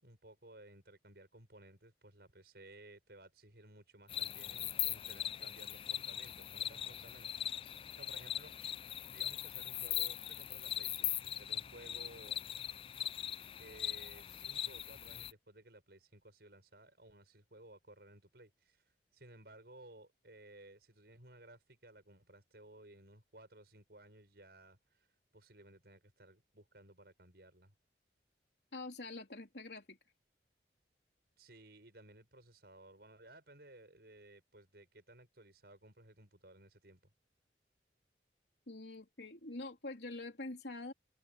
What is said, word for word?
un poco de intercambiar componentes, pues la P C te va a exigir mucho más también en, en tener que cambiar los fundamentos, no tan prontamente. O sea, por ejemplo, digamos que hacer un juego, te compras la Play cinco, hacer un juego eh, cinco o cuatro años después de que la Play cinco ha sido lanzada, aún así el juego va a correr en tu Play. Sin embargo, eh, si tú tienes una gráfica, la compraste hoy, en unos cuatro o cinco años ya posiblemente tenga que estar buscando para cambiarla. Ah, o sea, la tarjeta gráfica. Sí, y también el procesador. Bueno, ya depende de, de, pues, de qué tan actualizado compras el computador en ese tiempo. Mm, ok. No, pues yo lo he pensado.